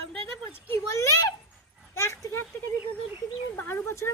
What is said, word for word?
আমরা তো কি বললি এক থেকে এক থেকে বারো বছর